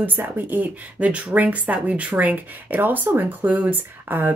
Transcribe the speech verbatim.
foods that we eat, the drinks that we drink. It also includes uh,